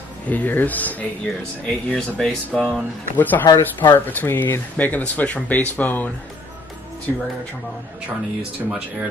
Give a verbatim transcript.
Eight years? Eight years. Eight years of bassbone. What's the hardest part between making the switch from bassbone to regular trombone? Trying to use too much air